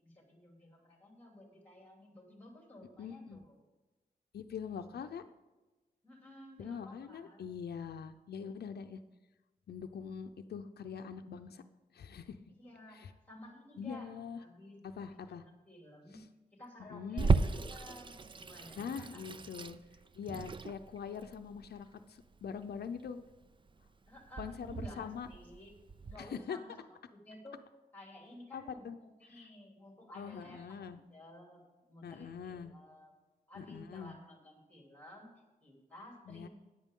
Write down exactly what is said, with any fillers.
Bisa pinjem film mereka nggak buat ditayangin? Bagus-bagus loh, lumayan Mhm. tuh. Ih, film lokal, Kak? Mhm, Film film lokal kan? lokal. Iya. Ya udah udah ya. Mendukung itu karya anak bangsa. Iya, sama ini Iya. Gak, habis Apa habis apa? nonton film, kita karaoke Mm-mm. bareng-bareng, gimana? Nah, gitu. Iya, kayak choir sama masyarakat se- bareng-bareng gitu. Heeh, Konser enggak bersama. sih, nggak usah, maksudnya tuh kayak ini kan Apa tuh? mumpung ini, mumpung Oh, ada laptop heeh. deket, muterin Heeh. film. Habis Heeh. kelar nonton film, kita Ya. stream